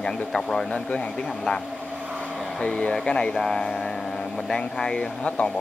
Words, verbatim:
Nhận được cọc rồi nên cửa hàng tiến hành làm. Thì cái này là mình đang thay hết toàn bộ